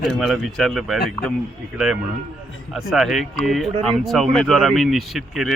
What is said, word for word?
मला विचारलं पाहिजे एकदम इकडे आहे म्हणून. असं आहे की आमचा उमेदवार आम्ही निश्चित केले